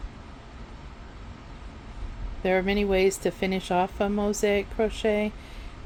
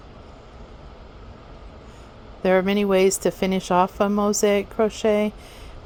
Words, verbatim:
There are many ways to finish off a mosaic crochet.